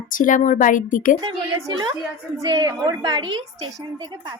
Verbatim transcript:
ছিলাম ওর বাড়ির দিকে। বলেছিল যে ওর বাড়ি স্টেশন থেকে পাঁচ